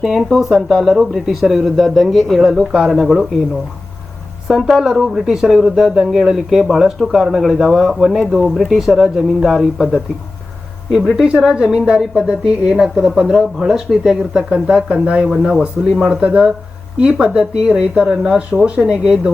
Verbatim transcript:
ಎಂಟು ಸಂತಾಲರು ಬ್ರಿಟಿಷರ ವಿರುದ್ಧ ದಂಗೆ ಏಳಲು ಕಾರಣಗಳು ಏನು? ಸಂತಾಲರು ಬ್ರಿಟಿಷರ ವಿರುದ್ಧ ದಂಗೆ ಏಳಲಿಕ್ಕೆ ಬಹಳಷ್ಟು ಕಾರಣಗಳಿದ್ದಾವೆ. ಒಂದನೇದು ಬ್ರಿಟಿಷರ ಜಮೀನ್ದಾರಿ ಪದ್ಧತಿ. ಈ ಬ್ರಿಟಿಷರ ಜಮೀನ್ದಾರಿ ಪದ್ಧತಿ ಏನಾಗ್ತದಪ್ಪ ಅಂದ್ರೆ ಬಹಳಷ್ಟು ರೀತಿಯಾಗಿರ್ತಕ್ಕಂಥ ಕಂದಾಯವನ್ನು ವಸೂಲಿ ಮಾಡ್ತದ. ಈ ಪದ್ಧತಿ ರೈತರನ್ನ ಶೋಷಣೆಗೆ